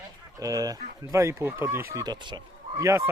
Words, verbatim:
dwa i pół podnieśli do trzech. Ja